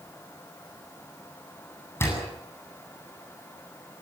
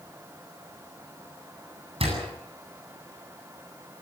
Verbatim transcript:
(no speech)